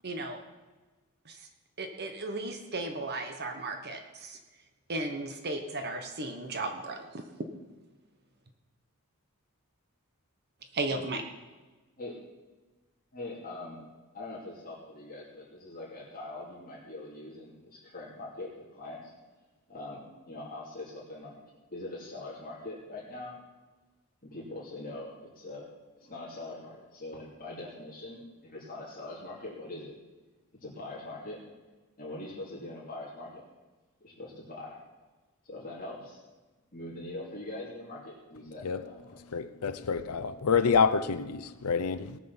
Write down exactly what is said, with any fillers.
you know, it, it at least stabilize our markets in states that are seeing job growth. I yield the mic. Hey, hey, um, I don't know if this is helpful to you guys, but this is like a dialogue you might be able to use in this current market with clients. Um, you know, I'll say something like, is it a seller's market right now? And people will say, no, it's a, it's not a seller's market. So then by definition, if it's not a seller's market, what is it? It's a buyer's market. And what are you supposed to do in a buyer's market? You're supposed to buy. So if that helps move the needle for you guys in your market, use that. Yep, that's great. That's great dialogue. Where are the opportunities, right, Andy?